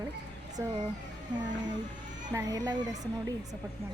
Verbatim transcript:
So ನಾ ಎಲ್ಲ videos ನೋಡಿ ಸಪೋರ್ಟ್ ಮಾಡಿ.